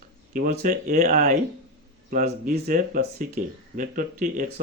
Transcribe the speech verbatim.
কি বলছে A I plus B J plus C K ভেক্টরটি এক্স